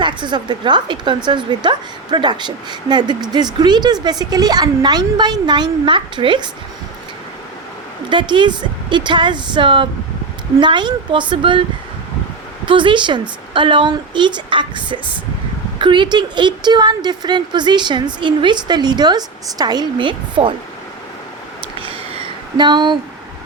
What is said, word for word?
axis of the graph, it concerns with the production. Now the, this grid is basically a nine by nine matrix. That is, it has uh, nine possible positions along each axis, creating eighty-one different positions in which the leader's style may fall. Now